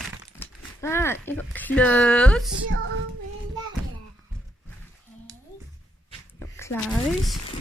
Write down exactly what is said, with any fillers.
Ah, you got close. Close.